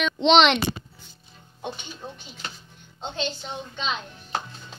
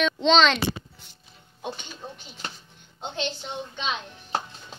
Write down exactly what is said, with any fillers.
one. Okay, okay. Okay, so guys.